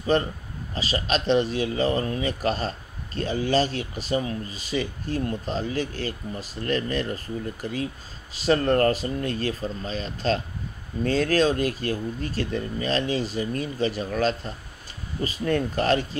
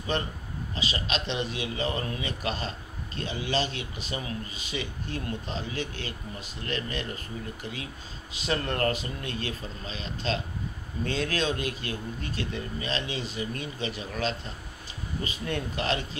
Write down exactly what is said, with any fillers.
पर अशअत रज़ियल्लाहु अन्हु ने कहा कि अल्लाह की कसम, मुझसे ही मुताल्लिक़ एक मसले में रसूल करीम सल्लल्लाहु अलैहि वसल्लम ने ये फरमाया था, मेरे और एक यहूदी के दरमियान एक ज़मीन का झगड़ा था। उसने इनकार किया